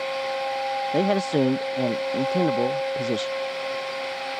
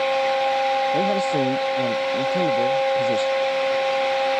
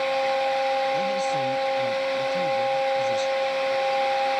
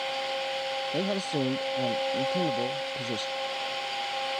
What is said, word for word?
Learn how to swing in an intendable position.